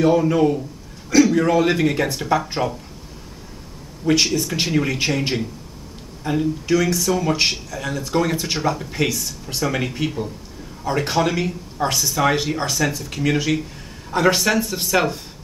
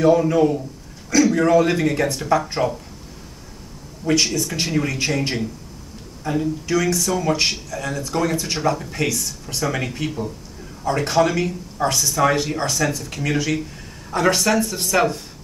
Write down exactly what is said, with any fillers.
We all know we are all living against a backdrop which is continually changing, and in doing so much, and it's going at such a rapid pace for so many people. Our economy, our society, our sense of community, and our sense of self